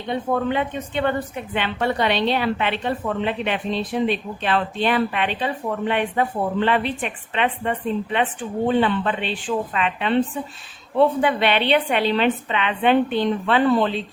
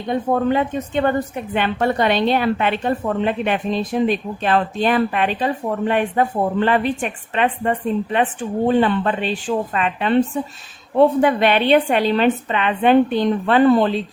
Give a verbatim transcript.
Empirical formula कि उसके बाद उसका एग्जाम्पल करेंगे। एम्पेरिकल फॉर्मूला की डेफिनेशन देखो क्या होती है। Empirical formula is the formula which express the simplest whole number ratio of atoms of the various elements present in one molecule